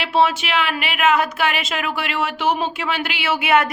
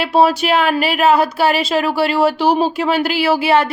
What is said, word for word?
પહોંચ્યા અને રાહત કાર્ય શરૂ કર્યું હતું। મુખ્યમંત્રી યોગી આદિત્યનાથ